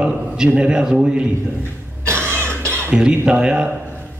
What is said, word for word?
generează o elită. Elita aia